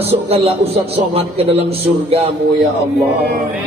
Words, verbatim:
Masukkanlah Ustaz Somad ke dalam surgamu ya Allah.